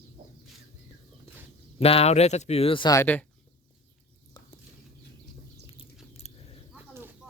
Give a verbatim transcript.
หนาวเด้อถ้าจะไปอยู่ทางซ้ายเด้อ